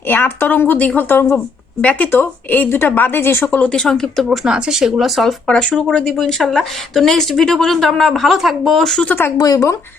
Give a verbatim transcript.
এই আট তরঙ্গ দীঘল তরঙ্গ ব্যতীত এই দুটা বাদে যে সকল অতি সংক্ষিপ্ত প্রশ্ন আছে সেগুলো সলভ করা শুরু করে দিব ইনশাল্লাহ। তো নেক্সট ভিডিও পর্যন্ত আমরা ভালো থাকবো, সুস্থ থাকবো এবং